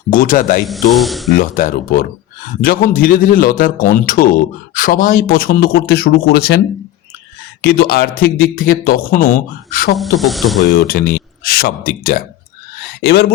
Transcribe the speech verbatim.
গোটা দায়িত্ব লতার উপর। যখন ধীরে ধীরে লতার কণ্ঠ সবাই পছন্দ করতে শুরু করেছেন, কিন্তু আর্থিক দিক থেকে তখনও শক্তপোক্ত হয়ে ওঠেনি সব দিকটা। এবার